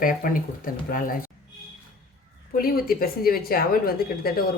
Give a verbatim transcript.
Back பண்ணி கொடுத்தனுப்பலாம் lunch. புளி ஊற்றி பிசைஞ்சு வச்ச அவல் வந்து கிட்டத்தட்ட ஒரு